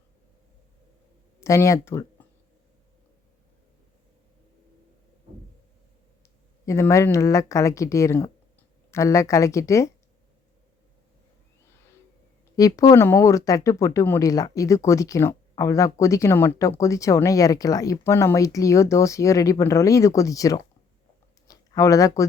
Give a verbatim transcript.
தனியாத்தூள். இது மாதிரி நல்லா கலக்கிட்டே இருங்க. நல்லா கலக்கிட்டு இப்போது நம்ம ஒரு தட்டு போட்டு மூடிடலாம். இது கொதிக்கணும், அவ்வளோதான். கொதிக்கணும் மட்டும். கொதித்த உடனே இறக்கலாம். இப்போ நம்ம இட்லியோ தோசையோ ரெடி பண்ணுறவளே இது கொதிச்சிரும். அவ்வளோதான். கொதி